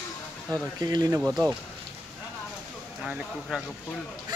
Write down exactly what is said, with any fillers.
के के लिनु भयो त हौ? मैले कुखुराको फुल